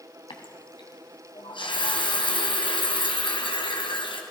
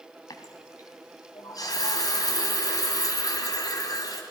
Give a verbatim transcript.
(no speech)